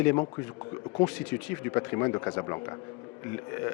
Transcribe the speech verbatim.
élément constitutif du patrimoine de Casablanca.